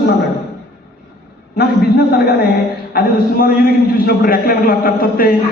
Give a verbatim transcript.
అన్నాడు. నాకు బిజినెస్ అనగానే అది సినిమాలో హీరోయిన్ చూసినప్పుడు రెక్కలు వెనకలు అట్లా వస్తే